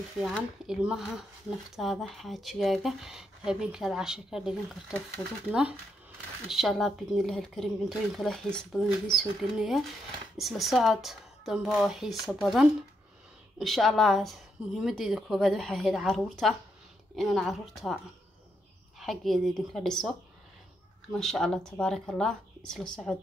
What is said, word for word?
fiican ilmaha naftaada xaajigaaga habeenkaad casho ka dhigan karto fududna insha Allah bidnillah alkarim cuntooyin kala xiiso badan idin soo gelinaya isla socod dambe oo xiiso badan insha Allah muhiimadeeda koobaad waxa ahayd caruurta inaan caruurta xageeda idinka dhiso ma sha Allah tabarakallah isla socod